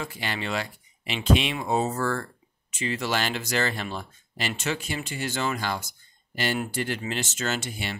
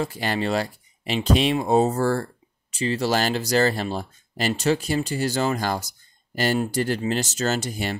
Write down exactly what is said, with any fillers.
took Amulek, and came over to the land of Zarahemla, and took him to his own house, and did administer unto him,